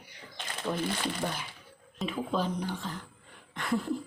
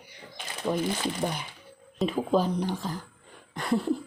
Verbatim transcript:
ตัวยี่สิบบาททุกวันนะคะ